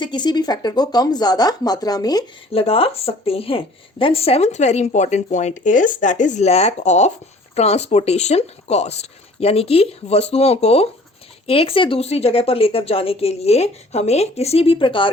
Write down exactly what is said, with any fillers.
से किसी भी फैक्टर को कम ज्यादा मात्रा में लगा सकते हैं। Then seventh very important point is that is lack of transportation cost, यानी कि वस्तुओं को एक से दूसरी जगह पर लेकर जाने के लिए हमें किसी भी प्रकार